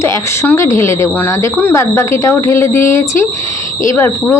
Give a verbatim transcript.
তো একসঙ্গে ঢেলে দেবো না। দেখুন বাদবাকিটাও ঢেলে দিয়েছি। এবার পুরো